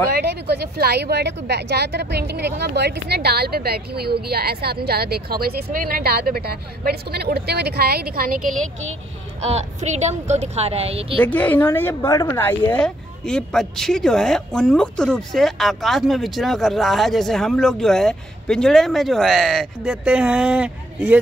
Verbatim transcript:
Bird है because ये fly bird है। कोई ज़्यादातर पेंटिंग में देखूंगा बर्ड किसी ने डाल पे बैठी हुई होगी या ऐसा आपने ज़्यादा देखा होगा। इसमें भी मैंने डाल पे बैठा है, बट इसको मैंने उड़ते हुए दिखाया ही दिखाने के लिए कि फ्रीडम को दिखा रहा है ये कि देखिए इन्होंने ये बर्ड बनाई है। ये पक्षी जो है उन्मुक्त रूप से आकाश में विचरण कर रहा है, जैसे हम लोग जो है पिंजड़े में जो है देते हैं ये